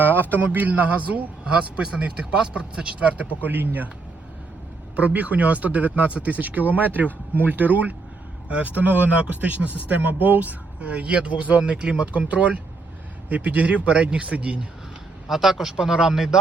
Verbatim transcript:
Автомобіль на газу, газ вписаний в техпаспорт, це четверте покоління. Пробіг у нього сто дев'ятнадцять тисяч кілометрів, мультируль, встановлена акустична система Bose, є двохзонний клімат-контроль і підігрів передніх сидінь. А також панорамний дах.